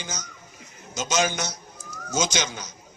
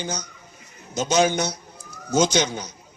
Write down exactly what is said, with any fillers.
દબાણના ગોચરના